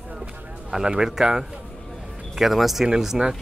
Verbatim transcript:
a la alberca, que además tiene el snack